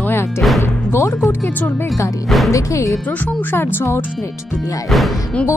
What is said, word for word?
Airtel গড় গড়কে চলবে গাড়ি দেখে প্রশংসার ঝড় নেট দুনিয়ায়।